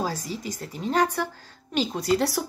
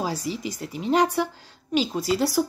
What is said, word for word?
A doua zi, dis de dimineață, micuții de sub